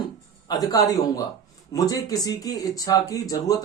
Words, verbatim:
अधिकारी होऊंगा। मुझे किसी की इच्छा की जरूरत